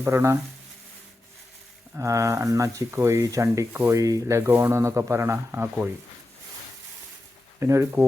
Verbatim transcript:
പറയണ അണ്ണാച്ചിക്കോഴി, ചണ്ടിക്കോഴി, ലഗോൺ എന്നൊക്കെ പറയണ ആ കോഴി. പിന്നെ ഒരു